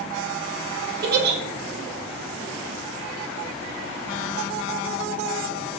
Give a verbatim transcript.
(no speech)